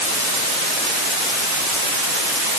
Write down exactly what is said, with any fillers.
(no speech)